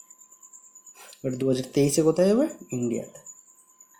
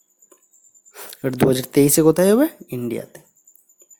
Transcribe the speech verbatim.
আর দু হাজার তেইশে কোথায় হবে? ইন্ডিয়াতে।